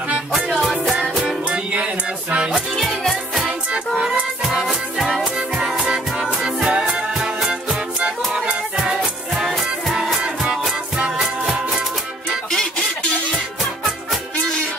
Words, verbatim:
お嬢さんお逃げなさいお逃げなさいさこらさささのささこらさささのさ